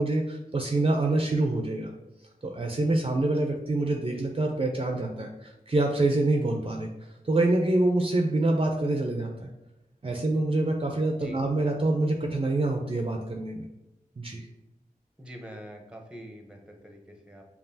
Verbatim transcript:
मुझे पसीना आना शुरू हो जाएगा। तो ऐसे में सामने वाला व्यक्ति मुझे देख लेता है और पहचान जाता है कि आप सही से नहीं बोल पा रहे। तो कहीं न कहीं वो मुझसे बिना बात करे चले जाता है। ऐसे में मुझे मैं काफ़ी ज़्यादा जी। तनाव में रहता हूँ और मुझे कठिनाइयाँ होती है बात करने में। जी। जी, मैं काफ़ी बेहतर तरीके से आप